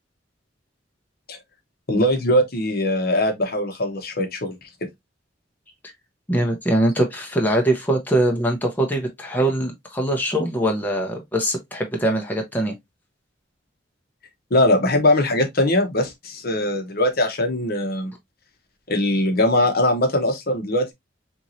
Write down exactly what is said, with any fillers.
والله دلوقتي آه، قاعد بحاول اخلص شوية شغل كده. جامد. يعني انت في العادي في وقت ما انت فاضي بتحاول تخلص شغل ولا بس بتحب تعمل حاجات تانية؟ لا لا، بحب اعمل حاجات تانية بس آه، دلوقتي عشان آه، الجامعة. انا عامة اصلا دلوقتي